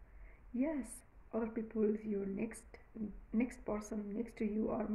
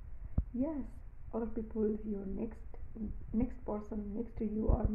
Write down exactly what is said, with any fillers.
Yes, other people is your next next person next to you are